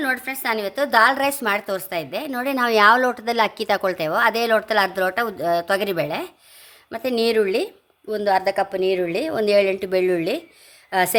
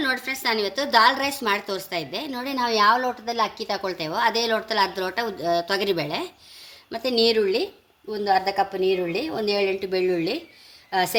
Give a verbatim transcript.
ನೋಡಿ ಫ್ರೆಂಡ್ಸ್, ನಾನು ಇವತ್ತು ದಾಲ್ ರೈಸ್ ಮಾಡಿ ತೋರಿಸ್ತಾ ಇದ್ದೆ. ನೋಡಿ, ನಾವು ಯಾವ ಲೋಟದಲ್ಲಿ ಅಕ್ಕಿ ತಗೊಳ್ತೇವೋ ಅದೇ ಲೋಟದಲ್ಲಿ ಅರ್ಧ ಲೋಟ ತೊಗರಿಬೇಳೆ ಮತ್ತು ನೀರುಳ್ಳಿ, ಒಂದು ಅರ್ಧ ಕಪ್ ನೀರುಳ್ಳಿ, ಒಂದು ಏಳೆಂಟು ಬೆಳ್ಳುಳ್ಳಿ,